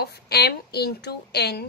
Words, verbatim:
of m into n